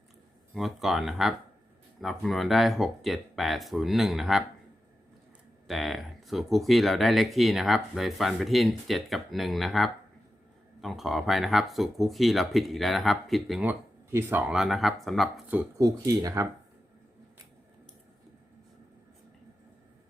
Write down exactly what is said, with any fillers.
งวดก่อนนะครับเราคำนวณได้หก เจ็ด แปด ศูนย์ หนึ่งนะครับแต่สูตรคู่ขี้เราได้เลขขี้นะครับเลยฟันไปที่เจ็ดกับหนึ่งนะครับต้องขออภัยนะครับสูตรคู่ขี้เราผิดอีกแล้วนะครับผิดเป็นงวดที่สองแล้วนะครับสำหรับสูตรคู่ขี้นะครับ